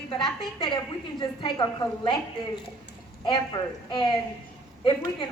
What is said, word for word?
But I think that if we can just take a collective effort, and if we can